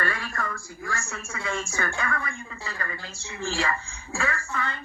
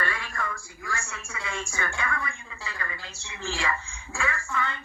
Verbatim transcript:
Politico, to U S A Today, to everyone you can think of in mainstream media, they're fine